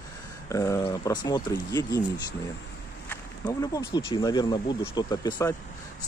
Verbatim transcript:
Просмотры единичные. Но в любом случае, наверное, буду что-то писать.